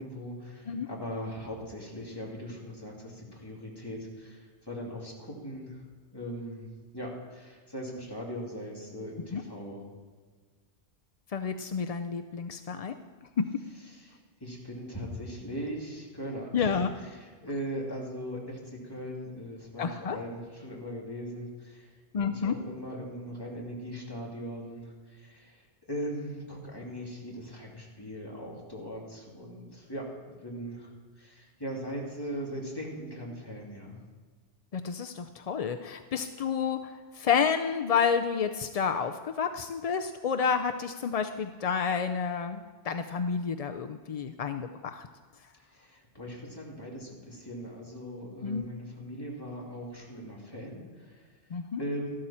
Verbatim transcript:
irgendwo, Mhm. aber hauptsächlich, ja, wie du schon gesagt hast, die Priorität war dann aufs Gucken, ähm, ja, sei es im Stadion, sei es, äh, im Mhm. TV. Verrätst du mir deinen Lieblingsverein? Ich bin tatsächlich Kölner. Ja. Äh, also F C Köln äh, ist mein Aha. Verein schon immer gewesen. Bin ich auch Mhm. immer im Rhein-Energie-Stadion. Ähm, gucke eigentlich jedes Heimspiel auch dort und ja, bin ja seit äh, seit ich denken kann Fan, ja. Ja, das ist doch toll. Bist du Fan, weil du jetzt da aufgewachsen bist, oder hat dich zum Beispiel deine deine Familie da irgendwie reingebracht? Boah, ich würde sagen, beides so 'n bisschen. Also, äh, meine Mhm. Familie war auch schon immer Fan. Mhm. Ähm